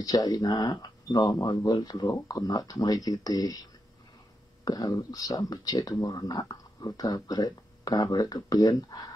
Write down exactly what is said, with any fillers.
China norm on world rock on not to my day. Some chet morna, what a bread, covered the pen.